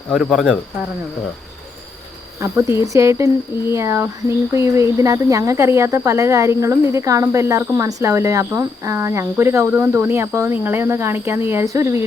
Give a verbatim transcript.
അവർ പറഞ്ഞത് പറഞ്ഞത് അപ്പോൾ തീർച്ചയായിട്ടും ഈ നിങ്ങൾക്ക് ഈ ഇതിനകത്ത് ഞങ്ങൾക്കറിയാത്ത പല കാര്യങ്ങളും ഇത് കാണുമ്പോൾ എല്ലാവർക്കും മനസ്സിലാവുമല്ലോ. അപ്പം ഞങ്ങൾക്കൊരു കൗതുകം തോന്നി, അപ്പോൾ നിങ്ങളെ ഒന്ന് കാണിക്കാമെന്ന് വിചാരിച്ചു. ഒരു വീഡിയോ